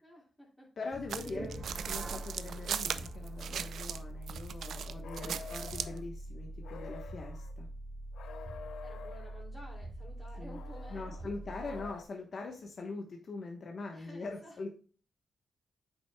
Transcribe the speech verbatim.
Però devo dire che sono fatto delle merendine che erano davvero buone. Io ho dei ricordi bellissimi, tipo della fiesta. Era buona da mangiare, salutare sì. Un po'. No, salutare no, salutare se saluti tu mentre mangi. Era sal-